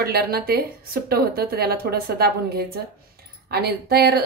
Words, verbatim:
पडल्यावर ना ते सुट्ट होतं, तर त्याला थोडंसं दाबून घ्यायचं आणि तयार